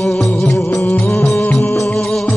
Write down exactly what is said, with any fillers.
(no speech)